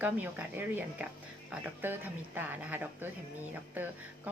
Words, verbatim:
ก็มีโอกาสได้เรียนกับดรธมิตานะคะดรเทมมี่ดรก็